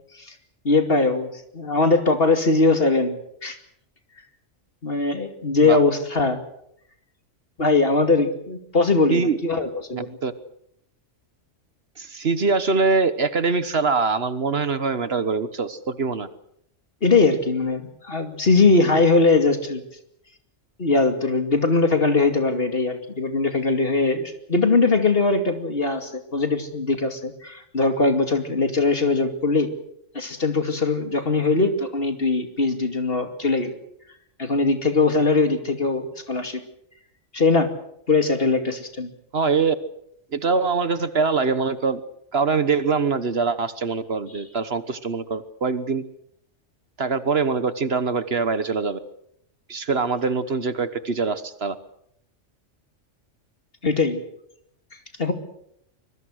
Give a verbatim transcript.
ইয়ে পায় ও, আমাদের টপারের সিজিও সেভেন, মানে যে বাহ! অবস্থা, ভাই আমাদের পসিবলই না, কি কিভাবে পসিবল? এত সিজি আসলে একাডেমিক ছাড়া আমার মনে হয় না ওইভাবে ম্যাটার করে, বুঝছস? তোর কি মনে হয়? এটাই আর কি, মানে সিজি হাই হলে জাস্ট ইয়া তোর ডিপার্টমেন্টের ফ্যাকাল্টি হইতে পারবে, এটাই আর কি। ডিপার্টমেন্টের ফ্যাকাল্টি হয়ে, ডিপার্টমেন্টের ফ্যাকাল্টি হওয়ার একটা ইয়া আছে, পজিটিভ দিক আছে। ধর কয়েক বছর লেকচারার হিসেবে জব করলি, অ্যাসিস্ট্যান্ট প্রফেসর যখনই হইলি তখনই তুই পিএইচডির জন্য চলে গেলি। এখন এদিক থেকেও স্যালারি, ওই দিক থেকেও স্কলারশিপ, সেই না, পুরাই স্যাটেল একটা সিস্টেম। হ্যাঁ, এ- এটাও আমার কাছে প্যারা লাগে, মনে কর কারণ আমি দেখলাম না যে যারা আসছে, মনে কর যে তার সন্তুষ্ট, মনে কর কয়েকদিন থাকার পরে মনে কর চিন্তা ভাবনা করে কিভাবে বাইরে চলে যাবে। বিশেষ করে আমাদের নতুন যে কয়েকটা টিচার আসছে তারা। এটাই এখন